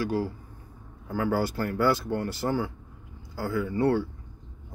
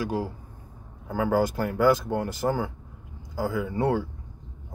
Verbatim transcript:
ago, I remember I was playing basketball in the summer out here in Newark.